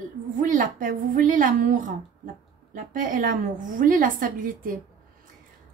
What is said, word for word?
Vous voulez la paix, vous voulez l'amour, la, la paix et l'amour, vous voulez la stabilité.